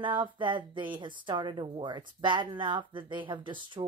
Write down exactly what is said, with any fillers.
enough that they have started a war. It's bad enough that they have destroyed